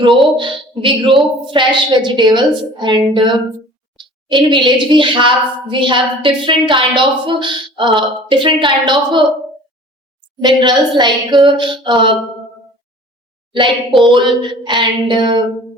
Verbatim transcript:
grow we grow fresh vegetables, and uh, in village we have we have different kind of uh, different kind of uh, minerals like uh, uh, like coal and uh,